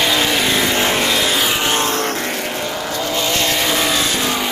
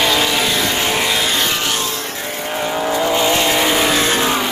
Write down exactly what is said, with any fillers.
(no speech)